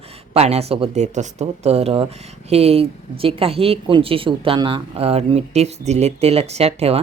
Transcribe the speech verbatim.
पाण्यासोबत देत असतो. तर हे जे काही कुंची शिवताना मी टिप्स दिले ते लक्षात ठेवा.